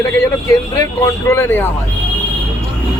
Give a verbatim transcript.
এটাকে যেন কেন্দ্রের কন্ট্রোলে নেওয়া হয়।